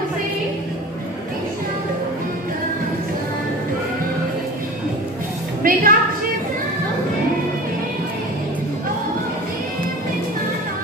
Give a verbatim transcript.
Make up.